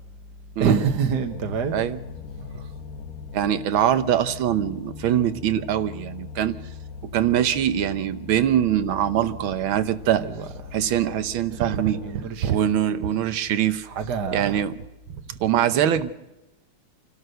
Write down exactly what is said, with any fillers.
امم. انت فاهم. ايوه. يعني العار ده اصلا فيلم تقيل قوي يعني، وكان وكان ماشي يعني بين عمالقة، يعني عارف انت، ايوه. حسين حسين فهمي فهمي ونور الشريف. ونور, ونور الشريف حاجه. يعني. ومع ذلك